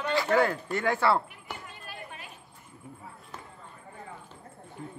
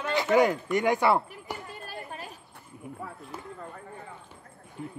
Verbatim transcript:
Đây, tin lấy sau.